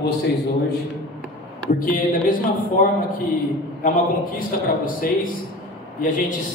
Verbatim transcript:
vocês hoje, porque da mesma forma que é uma conquista para vocês, e a gente